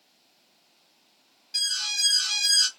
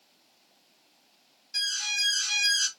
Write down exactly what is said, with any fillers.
(no speech)